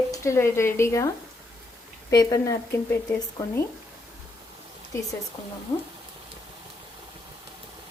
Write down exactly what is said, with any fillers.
రెడీగా paper napkin పెట్టేసుకొని తీసేసుకున్నాము.